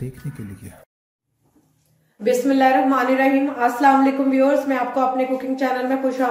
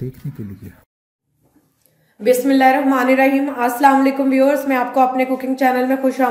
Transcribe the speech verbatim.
देखने के लिए। बिस्मिल्लाहिर्रहमानिर्रहीम। अस्सलाम वालेकुम व्यूअर्स, मैं आपको अपने कुकिंग चैनल में खुश